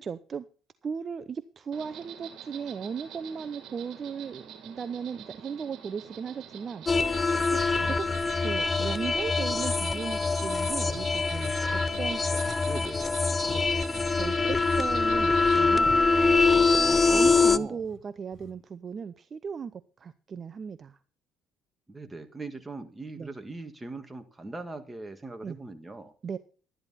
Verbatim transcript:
그쵸. 또 부를 이게 부와 행복 중에 어느 것만을 고른다면은 이제 행복을 고르시긴 하셨지만 계속 그 연결돼 있는 부분이기는 해요, 이 부분이. 어떤 그 결대성은 있지만 어 어느 정도가 돼야 되는 부분은 필요한 것 같기는 합니다. 네네. 근데 이제 좀 이 네. 그래서 이 질문을 좀 간단하게 생각을 해 네. 보면요. 네.